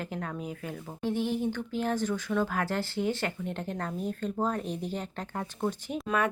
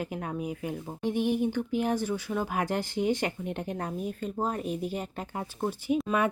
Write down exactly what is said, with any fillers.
এটাকে নামিয়ে ফেলবো। এদিকে কিন্তু পেঁয়াজ রসুনও ভাজা শেষ, এখন এটাকে নামিয়ে ফেলবো। আর এদিকে একটা কাজ করছি, মাছ